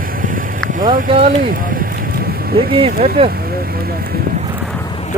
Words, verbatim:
क्या वाली ठीक ही फिट।